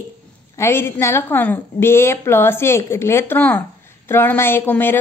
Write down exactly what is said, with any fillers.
આવી રીતના લખવાનું. બે પ્લસ એક એટલે ત્રણ. ત્રણમાં એક ઉમેરો